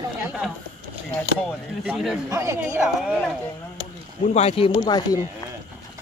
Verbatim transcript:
แอร์โชว์นี่เอาอย่างนี้เหรอวุ่นวายทีมวุ่นวายทีม